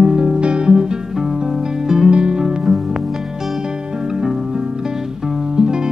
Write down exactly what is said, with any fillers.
(no speech)